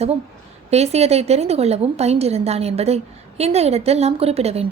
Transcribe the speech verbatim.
பேசியதை தெரிந்து கொள்ளவும் பயின்றிருந்தான் என்பதை இந்த இடத்தில் நாம் குறிப்பிட வேண்டும்.